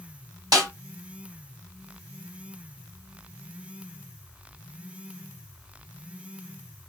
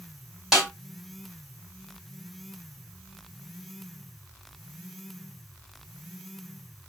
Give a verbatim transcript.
(no speech)